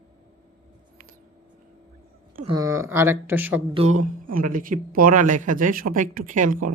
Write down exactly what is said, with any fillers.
আর একটা শব্দ আমরা লিখি পড়া লেখা যায়, সবাই একটু খেয়াল করো।